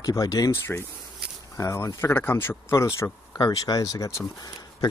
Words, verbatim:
Occupy Dame Street. Uh, when Flickr dot com Photo Stroke Irish Skies, I got some